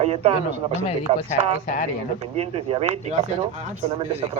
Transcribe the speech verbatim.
Cayetano, no, es una paciente no cansada, esa área, ¿no? independiente, es diabética, pero solamente está tratando.